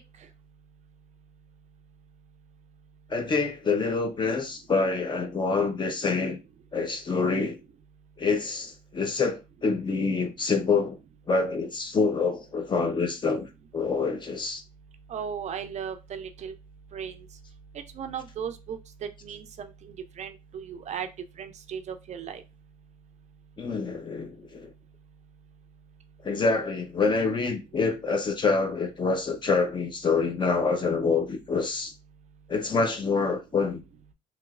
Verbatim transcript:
I think The Little Prince by Antoine de Saint Exupéry. It's deceptively simple, but it's full of profound wisdom for all ages. Oh, I love The Little Prince. It's one of those books that means something different to you at different stage of your life. Mm, exactly. When I read it as a child, it was a charming story. Now, as an adult, it was it's much more fun